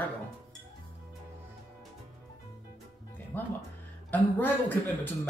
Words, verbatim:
Unrivaled commitment to the